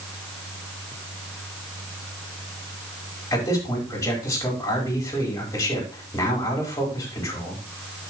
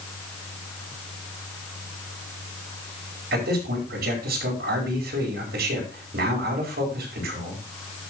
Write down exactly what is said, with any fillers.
At this point, project the scope R B three of the ship, now out of focus control,